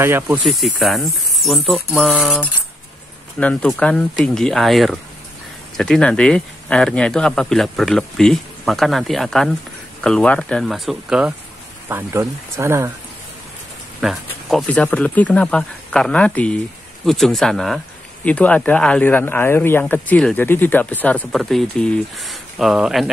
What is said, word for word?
Saya posisikan untuk menentukan tinggi air. Jadi nanti airnya itu apabila berlebih, maka nanti akan keluar dan masuk ke tandon sana. Nah, kok bisa berlebih? Kenapa? Karena di ujung sana itu ada aliran air yang kecil, jadi tidak besar seperti di uh, N